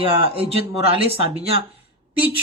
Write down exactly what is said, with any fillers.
uh, Agent Morales, sabi niya, teach